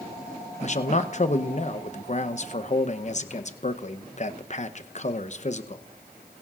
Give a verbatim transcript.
I shall not trouble you now with the grounds for holding as against Berkeley that the patch of color is physical.